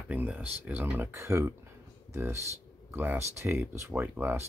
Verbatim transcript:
this is I'm going to coat this glass tape, this white glass